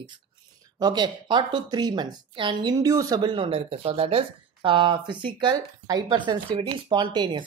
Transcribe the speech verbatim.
weeks. Okay, or to three months. And inducible, so that is uh, physical hypersensitivity, spontaneous.